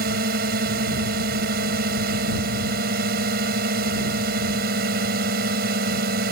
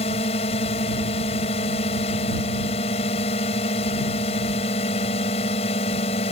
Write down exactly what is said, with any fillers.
(no speech)